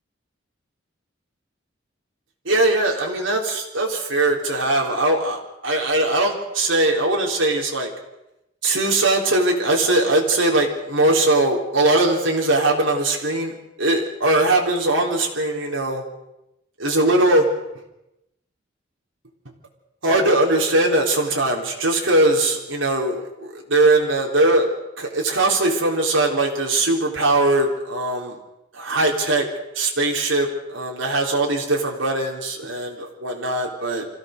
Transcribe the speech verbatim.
Yeah, yeah. I mean, that's that's fair to have. I, I, I, I don't say. I wouldn't say it's like too scientific. I say I'd say like more so. A lot of the things that happen on the screen, it or happens on the screen, you know, is a little hard to understand that sometimes. Just because you know they're in the, they're it's constantly filmed inside like this super powered um, high tech spaceship um, that has all these different buttons and whatnot, but